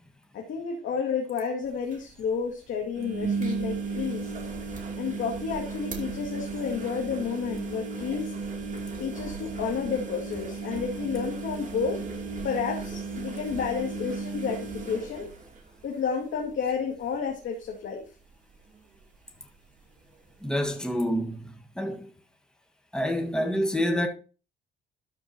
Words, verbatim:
I think it all requires a very slow, steady investment like trees. And coffee actually teaches us to enjoy the moment, but trees teach us to honor the process. And if we learn from both, perhaps we can balance instant gratification with long term care in all aspects of life. That's true. And I, I will say that